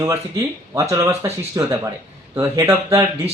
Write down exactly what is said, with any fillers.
University অচলাবস্থা সৃষ্টি হতে পারে। তো হেড অফ দ্য